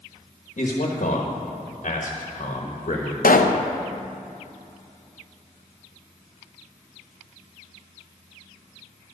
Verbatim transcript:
Is what gone? Asked Tom grimly.